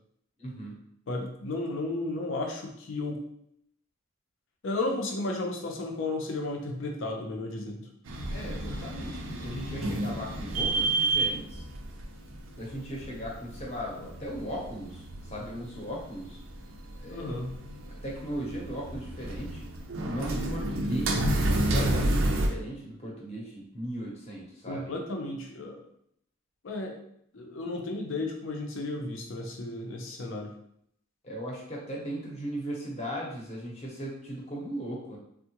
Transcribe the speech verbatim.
Olha, não não não acho que eu eu não consigo imaginar uma situação no qual eu não seria mal interpretado, melhor dizendo. É, exatamente, porque a gente ia chegar lá com roupas diferentes, a gente ia chegar com, sei lá, até o óculos, sabe, o nosso óculos, é, uhum. a tecnologia do óculos diferente, o nome do português diferente do português de mil e oitocentos, sabe? Completamente. É, eu não tenho ideia de como a gente seria visto nesse, nesse cenário. Eu acho que até dentro de universidades a gente ia ser tido como louco.